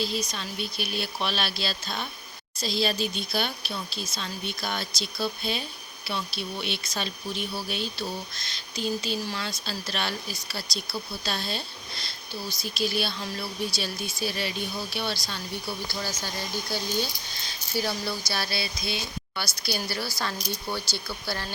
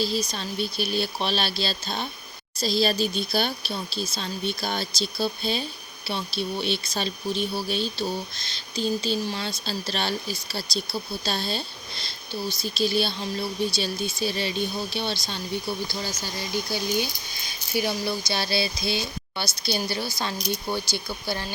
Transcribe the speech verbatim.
ही सानवी के लिए कॉल आ गया था सहिया दीदी का, क्योंकि सानवी का चेकअप है, क्योंकि वो एक साल पूरी हो गई तो तीन तीन मास अंतराल इसका चेकअप होता है। तो उसी के लिए हम लोग भी जल्दी से रेडी हो गए और सानवी को भी थोड़ा सा रेडी कर लिए। फिर हम लोग जा रहे थे स्वास्थ्य केंद्र सानवी को चेकअप कराने।